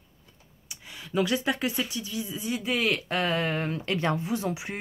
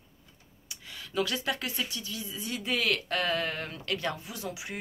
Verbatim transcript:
Donc j'espère que ces petites idées euh, eh bien, vous ont plu.